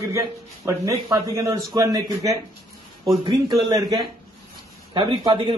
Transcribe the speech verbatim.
But neck பாத்தீங்கன்னா ஒரு square neck இருக்கு, ஒரு கிரீன் கலர்ல இருக்கு. ஃபேப்ரிக் பாத்தீங்கன்னா